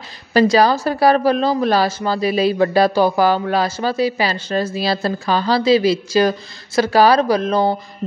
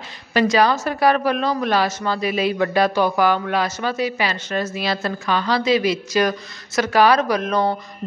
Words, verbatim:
ਪੰਜਾਬ ਸਰਕਾਰ ਵੱਲੋਂ ਮੁਲਾਜ਼ਮਾਂ ਦੇ ਲਈ ਵੱਡਾ ਤੋਹਫ਼ਾ। ਮੁਲਾਜ਼ਮਾਂ ਅਤੇ ਪੈਨਸ਼ਨਰਸ ਦੀਆਂ ਤਨਖਾਹਾਂ ਦੇ ਵਿੱਚ ਸਰਕਾਰ ਵੱਲੋਂ